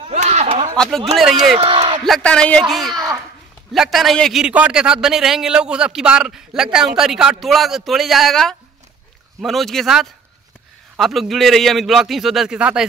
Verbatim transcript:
आप लोग जुड़े रहिए। लगता नहीं है कि लगता नहीं है कि रिकॉर्ड के साथ बने रहेंगे लोग। अब की बार लगता है उनका रिकॉर्ड तोड़ा तोड़े जाएगा मनोज के साथ। आप लोग जुड़े रहिए अमित ब्लॉग तीन सौ दस के साथ।